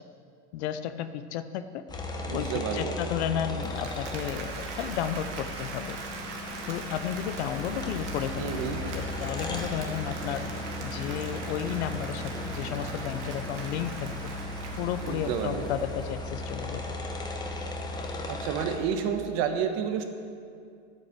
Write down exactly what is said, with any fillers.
Just একটা picture থাকবে। ওই বুঝতে পারলাম। পিকচারটা ধরে নেন আপনাকে খালি ডাউনলোড করতে হবে। তো আপনি যদি ডাউনলোডও ক্লিক করে ফেলেন হুম, তাহলে কিন্তু ধরে নেন আপনার যে ওই নাম্বারের সাথে যে সমস্ত ব্যাংকের অ্যাকাউন্ট লিঙ্ক থাকবে পুরোপুরি বুঝতে একদম পারলাম। তাদের কাছে অ্যাক্সেস চলে যাবে। আচ্ছা, মানে এই সমস্ত জালিয়াতিগুলো